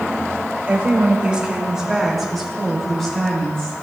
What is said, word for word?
Every one of these cannon's bags was full of loose diamonds.